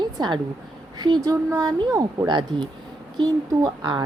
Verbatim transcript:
চারু, সেজন্য আমি অপরাধী। কিন্তু আর